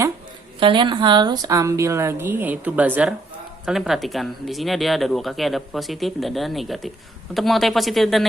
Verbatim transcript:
kalian harus ambil lagi yaitu buzzer. Kalian perhatikan di sini dia ada dua kaki, ada positif dan ada negatif. Untuk mengetahui positif dan